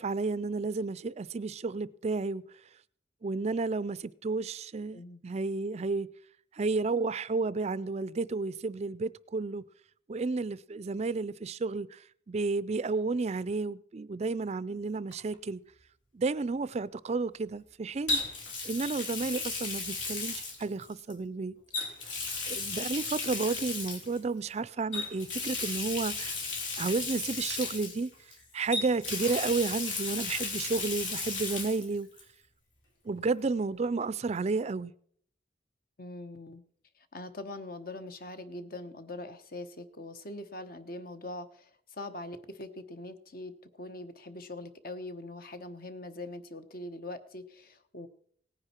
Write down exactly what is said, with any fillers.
عليَّ إن أنا لازم أش أسيب الشغل بتاعي و وإن أنا لو ما سِبتوش إمم. هي هي هيروّح هو بقى عند والدته ويسيب لي البيت كُلّه، وإن اللي ف زمايلي اللي في الشغل بي بيقوّوني عليه وبي ودايمًا عاملين لنا مشاكل، دايمًا هو في اعتقاده كده، في حين إن أنا وزمايلي أصلًا ما بنتكلّمش في حاجة خاصة بالبيت. بقى لي فترة باواجه الموضوع ده ومش عارفة أعمل إيه، فكرة إن هو عاوزني أسيب الشغل دي حاجة كبيرة أوي عندي، وأنا باحب شغلي وباحب زمايلي و وبجد الموضوع مأثّر عليَّ أوي. إمم. أنا طبعًا مقدّرة مشاعرِك جدًا، ومقدّرة إحساسِك، وواصل لي فعلًا قد إيه الموضوع صعب عليكِ، فكرة إن أنتِ تكوني بتحبي شغلِك أوي، وإن هو حاجة مهمة زي ما أنتِ قُلتِ لي دلوقتي، و